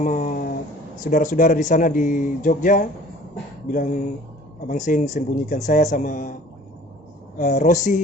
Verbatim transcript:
saudara-saudara di sana di Jogja bilang Abang Sein sembunyikan saya sama uh, Rossi